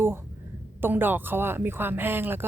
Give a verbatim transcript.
ตรงดอกเขาอะมีความแห้งแล้วก็